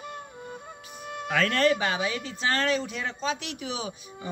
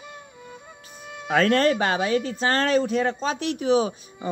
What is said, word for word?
होइन है बाबा, यति चाँडै उठेर कति त्यो